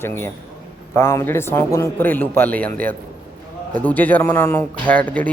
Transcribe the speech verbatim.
ਚੰਗੀਆਂ। ਤਾਂ ਜਿਹੜੇ ਸ਼ੌਂਕ ਨੂੰ ਘਰੇਲੂ ਪਾਲੇ ਜਾਂਦੇ ਆ, ਅਤੇ ਦੂਜੇ ਜਾਨਵਰਾਂ ਨੂੰ ਹੈਟ ਜਿਹੜੀ